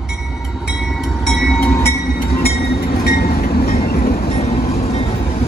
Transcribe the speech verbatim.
(no speech)